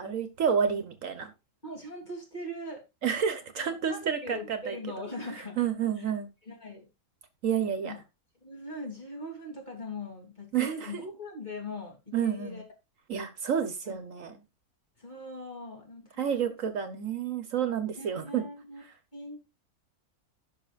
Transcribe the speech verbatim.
歩いて終わりみたいな。もうちゃんとしてる。ちゃんとしてるかわかんないけど。うんうんうん。いやいやいや。じゅうごふんとかでも、だってじゅうごふんでもう息切れ。いや、そうですよね。そう。体力がね、そうなんですよ。